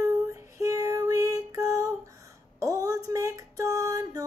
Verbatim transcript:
Here we go, Old MacDonald.